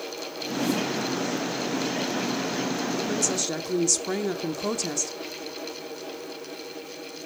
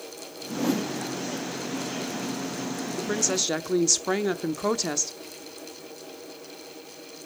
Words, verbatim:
Princess Jacqueline sprang up in protest.